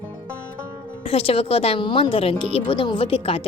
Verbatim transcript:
Ще викладаємо мандаринки і будемо випікати.